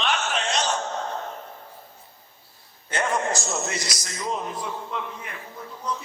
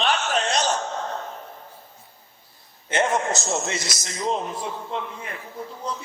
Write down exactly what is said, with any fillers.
mata ela. Eva, por sua vez, disse: Senhor, não foi culpa minha, é culpa do homem.